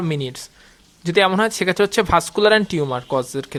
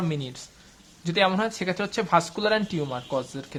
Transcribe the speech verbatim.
Minutes. যদি এমন হয় সেক্ষেত্রে হচ্ছে ভাস্কুলার অ্যান্ড টিউমার কজের ক্ষেত্রে।